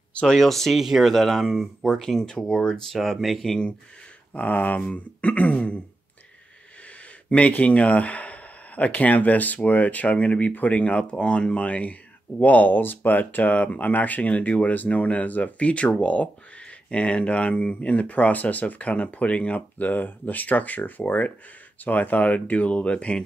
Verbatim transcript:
So you'll see here that I'm working towards uh, making um, making a, a canvas which I'm going to be putting up on my walls, but um, I'm actually going to do what is known as a feature wall, and I'm in the process of kind of putting up the, the structure for it. So I thought I'd do a little bit of painting.